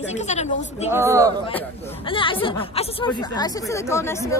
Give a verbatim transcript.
Because I don't know something. Oh. And then I said, I said to my, I said to the girl next to me.